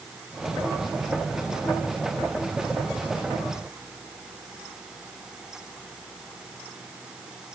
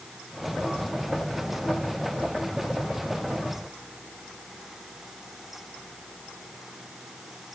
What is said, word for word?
(no speech)